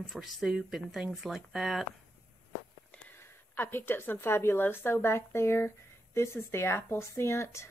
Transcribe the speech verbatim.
for soup and things like that. I picked up some Fabuloso back there. This is the apple scent.